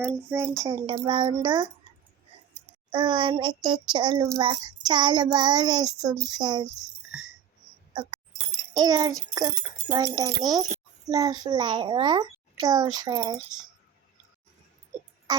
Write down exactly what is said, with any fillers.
Friends ఎంత బాగుందో, అయితే చాలా బాగా చాలా బాగా చేస్తుంది ఫ్రెండ్స్. ఈరోజు వంటని ఫ్లవర్ ఫ్లేవర్ ఫ్రెండ్స్.